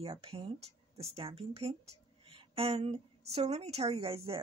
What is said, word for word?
paint, the stamping paint. And so let me tell you guys this.